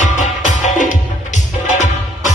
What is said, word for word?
(no speech)